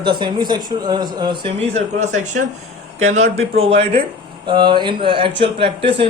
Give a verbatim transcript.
The semi-sexual, uh, uh, semi-circular section cannot be provided uh, in uh, actual practice in